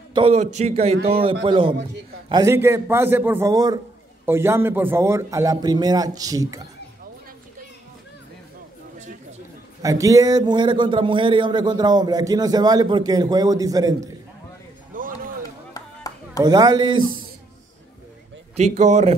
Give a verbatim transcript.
todo chicas y todo después los hombres. Así que pase por favor o llame por favor a la primera chica. Aquí es mujeres contra mujeres y hombres contra hombres. Aquí no se vale porque el juego es diferente. Odalis, Tico,